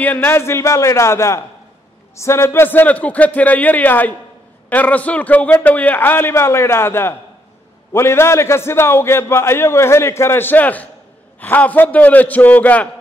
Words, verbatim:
النازل بالله هذا سند بسند ككتر يريهاي الرسول كوجدوا يا عالي بالله هذا ولذلك سيدا وجد بأيجو هلي كرشيخ حافظوا ذا شوقة